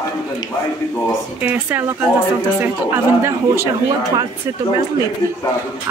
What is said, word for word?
Essa é a localização, tá certo? Avenida Roxa, Rua quatro, Setor Brasileiro.